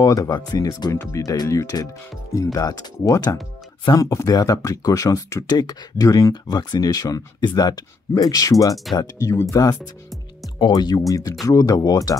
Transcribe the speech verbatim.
or the vaccine is going to be diluted in that water. Some of the other precautions to take during vaccination is that make sure that you dust or you withdraw the water